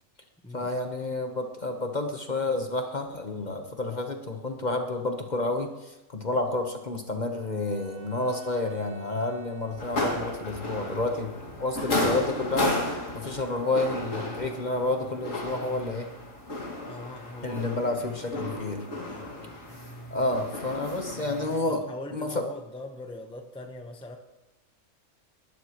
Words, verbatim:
مم. فيعني بط- بطلت شوية سباحة الفترة اللي فاتت، وكنت بحب برضه الكورة أوي. كنت بلعب كورة بشكل مستمر من وأنا صغير، يعني على الأقل مرتين أو ثلاث مرات في الأسبوع. دلوقتي وسط الإجراءات دي كلها مفيش غير هو يوم البريك اللي أنا باخده كل أسبوع، هو اللي إيه اه اللي هو بلعب فيه بشكل كبير. اه فبس يعني ما هو ما حاولتش ف... تعوض ده برياضات تانية مثلا؟